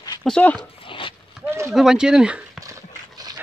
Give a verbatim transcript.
Masuk. Gue banci ini.